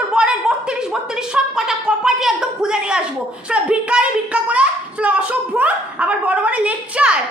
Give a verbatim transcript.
বরের বত্রিশ বত্রিশ সব কটা কপাটি একদম খুলে নিয়ে আসবো। সেটা ভিক্ষারি ভিক্ষা করে, সেটা অসভ্য, আবার বড় বড় লেকচার।